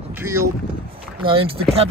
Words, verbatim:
up here now into the cabin.